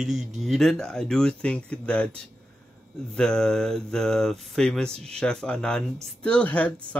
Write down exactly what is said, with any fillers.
really needed. I do think that the the famous Chef Anand still had some